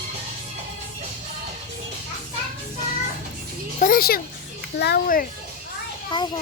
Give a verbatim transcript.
Para siyang flower.